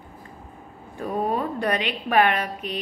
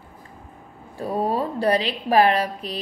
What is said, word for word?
તો દરેક બાળકે